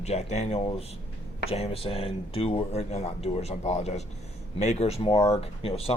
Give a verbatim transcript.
Jack Daniels, Jameson, Dewar's, no, not Dewar's, I apologize, Maker's Mark, you know, something.